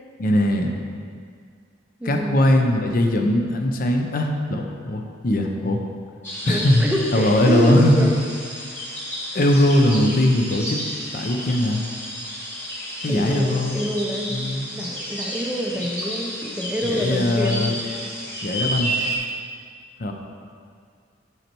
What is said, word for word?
Nghe nè, cáp quang là dây dẫn ánh sáng á lộn ủa gì vậy? Ủa đâu rồi đâu rồi Euro lần đầu tiên được tổ chức tại quốc gia nào? Cái giải đâu không? Euro là giải giải Euro là giải gì không? Chị tưởng Euro là đồng tiền. Giải đá banh. Rồi